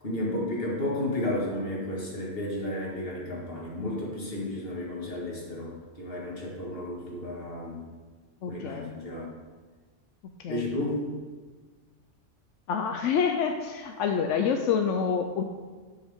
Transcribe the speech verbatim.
Quindi è un po', più- è un po' complicato secondo me ecco, essere vegetariani e vegani in Campania, è molto più semplice secondo me quando sei all'estero, che magari non c'è proprio una cultura Ok, culinaria in generale. ok. Invece tu? Ah, allora io sono